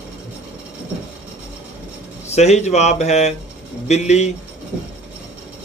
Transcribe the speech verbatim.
सही जवाब है बिल्ली।